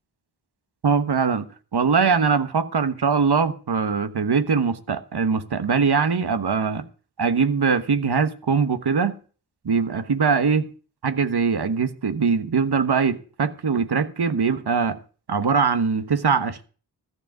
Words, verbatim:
اه فعلا والله، يعني انا بفكر ان شاء الله في في بيتي المست- المستقبلي، يعني ابقى اجيب فيه جهاز كومبو كده، بيبقى فيه بقى ايه، حاجه زي اجهزه بي- بيفضل بقى يتفك ويتركب، بيبقى عباره عن تسع